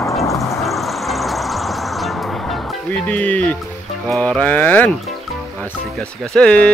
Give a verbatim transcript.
Widih, keren. Asik, asik, asik.